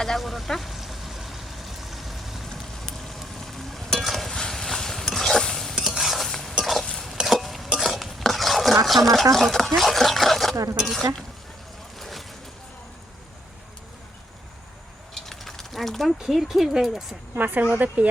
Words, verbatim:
সাদা গুঁড়োটা মাখা মাখা হচ্ছে তরকারিটা, একদম ক্ষীর ক্ষীর হয়ে গেছে মাছের মধ্যে পেঁয়াজ